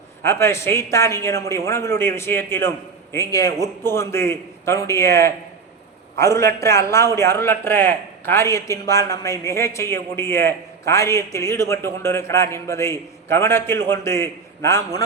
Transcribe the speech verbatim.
அப்போ ஷைத்தான் இங்கே நம்முடைய உணவினுடைய விஷயத்திலும் இங்கே உட்புகுந்து தன்னுடைய அருளற்ற அல்லாஹ்வுடைய அருளற்ற காரியத்தின்பால் நம்மை மிக செய்யக்கூடிய காரியத்தில் ஈடுபட்டு கொண்டிருக்கிறான் என்பதை கவனத்தில் கொண்டு நாம் உணவு